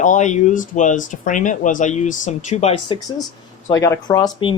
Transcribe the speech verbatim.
All I used was, to frame it, was I used some two by sixes. So I got a cross beam